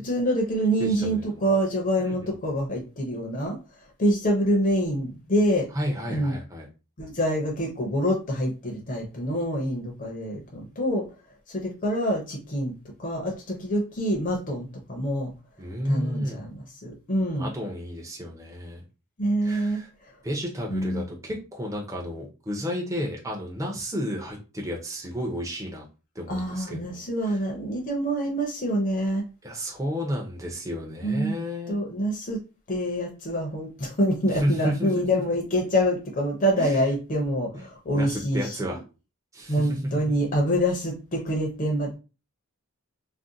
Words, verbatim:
普通のだけど人参とかじゃがいもとかが入ってるようなベジタブルメインで、はいはいはいはい。具材が結構ゴロッと入ってるタイプのインドカレーのと、それからチキンとか、あと時々マトンとかも頼んじゃいます。うマん。トンいいですよね。ねベジタえ。うブルだん。と結構なんかあの具材であのナス入ってるやつすごい美味しいなって思うんですああ、けれども。ナスは何にでも合いますよね。いや、そうなんですようんね。と、ナスってやつは本当に何何にでもいけちゃうっていうか、もうただ焼いても美ナ味スってしいやつは。し、本当に油吸ってくれて、ま